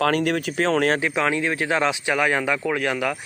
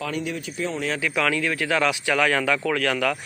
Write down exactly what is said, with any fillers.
ਪਾਣੀ ਦੇ ਵਿੱਚ ਭਿਉਂਦੇ ਹਾਂ ਅਤੇ ਪਾਣੀ ਦੇ ਵਿੱਚ ਇਹਦਾ ਰਸ ਚਲਾ ਜਾਂਦਾ, ਘੁਲ ਜਾਂਦਾ।